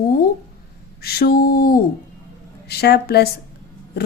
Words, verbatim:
shoe ஷ plus